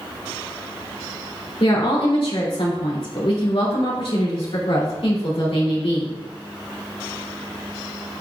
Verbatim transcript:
We are all immature at some points, but we can welcome opportunities for growth, painful though they may be.